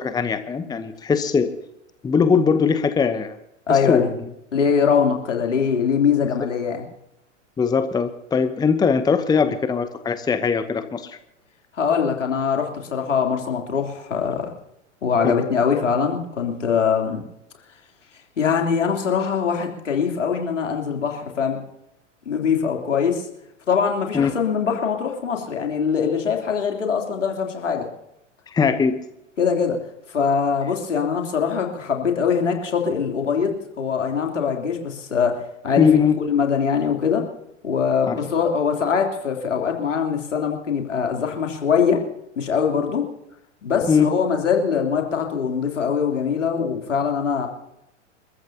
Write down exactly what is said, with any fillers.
حاجة تانية فاهم يعني تحس البلو هول برضو ليه حاجة ايوه تحسه. أيوة. ليه رونق كده، ليه ليه ميزه جماليه يعني. بالظبط اه. طيب انت انت رحت ايه قبل كده برضه حاجات سياحية وكده في مصر؟ هقول لك، انا رحت بصراحه مرسى مطروح، آه، حلو. وعجبتني قوي فعلا. كنت آم، يعني انا بصراحه واحد كيف قوي ان انا انزل بحر، فاهم، نظيف او كويس. فطبعا ما فيش احسن مم. من بحر مطروح في مصر، يعني اللي اللي شايف حاجه غير كده اصلا ده ما يفهمش حاجه. اكيد. كده كده. فبص يعني انا بصراحه حبيت قوي هناك شاطئ الابيض. هو اي نعم تبع الجيش، بس آه، عادي في دخول مم. مدني يعني وكده. وبس هو عارف. هو ساعات في, في اوقات معينه من السنه ممكن يبقى زحمه شويه، مش قوي برضو. بس هو مم. مازال المايه بتاعته نظيفه قوي وجميله، وفعلا انا